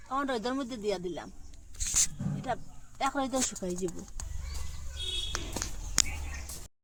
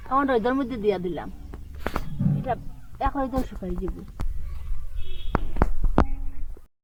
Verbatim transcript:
আমরা ওইটার মধ্যে দিয়ে দিলাম, এটা এখন একদম শুকাই যাব।